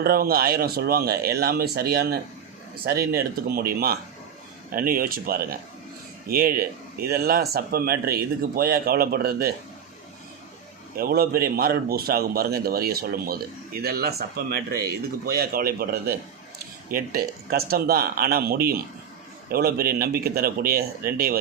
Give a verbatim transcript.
சொல்கிறவங்க ஆயிரம் சொல்லுவாங்க, எல்லாமே சரியான சரின்னு எடுத்துக்க முடியுமா அப்படின்னு யோசிச்சு பாருங்கள். ஏழு, இதெல்லாம் சப்ப மேட்ரு, இதுக்கு போயா கவலைப்படுறது. எவ்வளோ பெரிய மாரல் பூஸ்ட் ஆகும் பாருங்கள் இந்த வரியை சொல்லும் போது. இதெல்லாம் சப்ப மேட்ரு, இதுக்கு போயா கவலைப்படுறது. எட்டு, கஷ்டம்தான் ஆனால் முடியும். எவ்வளோ பெரிய நம்பிக்கை தரக்கூடிய ரெண்டே வரி.